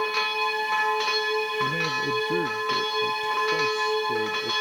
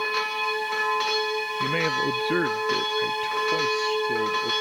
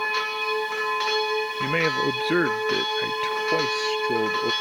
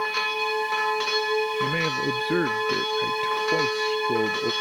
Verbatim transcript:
You may have observed that I twice strolled over